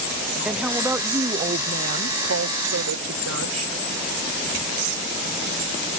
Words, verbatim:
And how about you, old man? Called Soda to Judge.